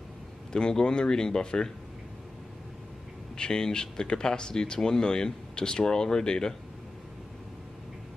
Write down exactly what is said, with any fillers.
Then we'll go in the reading buffer, change the capacity to one million to store all of our data.